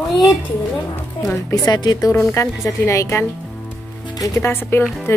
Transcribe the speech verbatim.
Nah, bisa diturunkan, bisa dinaikkan. Ini kita sepil dari